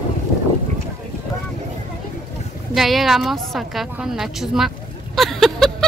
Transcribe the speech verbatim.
Ya llegamos acá con la chusma.